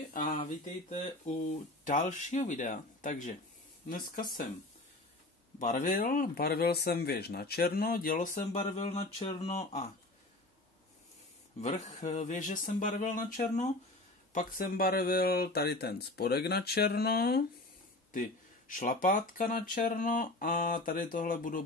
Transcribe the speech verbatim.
A vítejte u dalšího videa. Takže dneska jsem barvil, barvil jsem věž na černo, dělo jsem barvil na černo a vrch věže jsem barvil na černo. Pak jsem barvil tady ten spodek na černo, ty šlapátka na černo a tady tohle budu